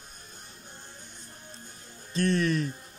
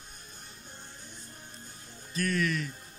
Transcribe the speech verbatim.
कि